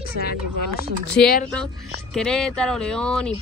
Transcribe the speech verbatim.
Son ciertos, Querétaro, León y